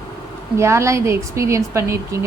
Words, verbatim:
யாரெல்லாம் இதை எக்ஸ்பீரியன்ஸ் பண்ணியிருக்கீங்க